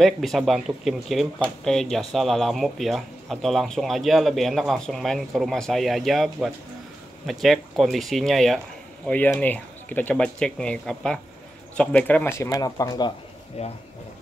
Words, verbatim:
Baik, bisa bantu kirim-kirim pakai jasa Lalamove ya, atau langsung aja, lebih enak langsung main ke rumah saya aja buat ngecek kondisinya ya. Oh iya nih, kita coba cek nih apa shock breakernya masih main apa enggak ya.